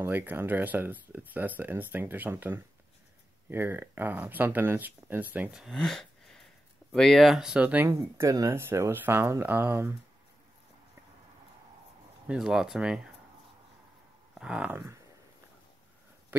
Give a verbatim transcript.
like Andrea said, it's, it's that's the instinct or something. Your uh, something in, instinct. But yeah, so thank goodness it was found. Um, it means a lot to me. Um.